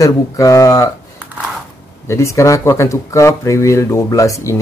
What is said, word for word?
terbuka. Jadi sekarang aku akan tukar pre-wheel dua belas ini.